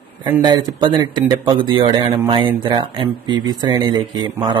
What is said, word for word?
രണ്ടായിരത്തി പതിനെട്ടിന്റെ പകുതിയോടെയാണ് Mahindra M P V ശ്രേണിയിലേക്ക് മാറുന്നത്.